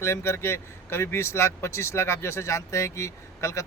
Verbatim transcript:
claim करके कभी बीस लाख पच्चीस लाख, आप जैसे जानते हैं कि कलकत्ता